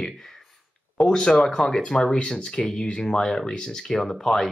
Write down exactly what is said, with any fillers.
Also, I can't get to my recents key using my uh, recents key on the Pi